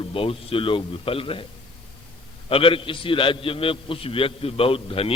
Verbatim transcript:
बहुत से लोग विफल रहे। अगर किसी राज्य में कुछ व्यक्ति बहुत धनी